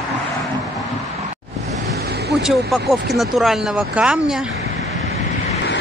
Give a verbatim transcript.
Куча упаковки натурального камня.